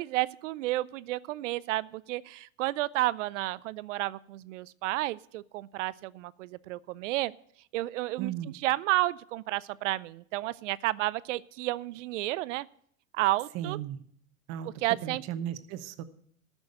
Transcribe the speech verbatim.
quisesse comer, eu podia comer, sabe, porque quando eu estava na quando eu morava com os meus pais, que eu comprasse alguma coisa pra eu comer, eu eu eu me Uhum. sentia mal de comprar só pra mim. Então, assim, acabava que que ia um dinheiro, né, alto, Sim, alto, porque ela porque não sempre tinha mais pesso